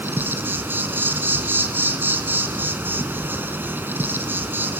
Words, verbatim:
(no speech)